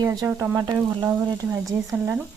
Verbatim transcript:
पियाज और टमाटर भी भल भाव भाजी सारानी